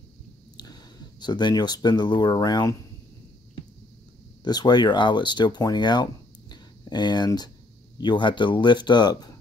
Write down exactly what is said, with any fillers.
So then you'll spin the lure around this way, your eyelet's still pointing out, and you'll have to lift up